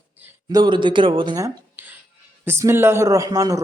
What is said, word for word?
இந்த ஒரு திக்ரை ஓதுங்க. பிஸ்மில்லாஹிர் ரஹ்மானிர்